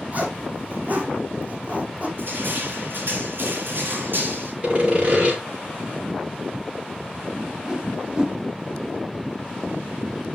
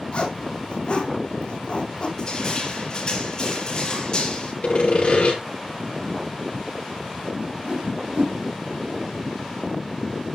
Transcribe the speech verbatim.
(no speech)